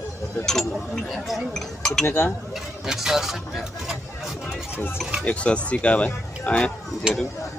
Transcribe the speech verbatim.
कितने का? एक सौ अस्सी रुपया। एक सौ अस्सी का भाई आए जरूर।